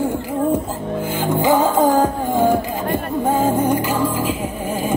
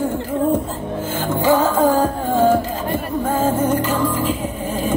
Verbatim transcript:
Whoa, whoa,